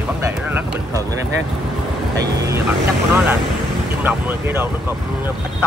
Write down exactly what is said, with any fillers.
Thì vấn đề nó rất là bình thường anh em ha. Tại vì bản chất của nó là chân nọc rồi kia đồ nó còn ít to.